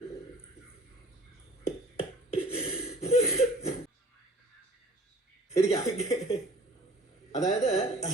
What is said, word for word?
ഇരിക്കാം. അതായത്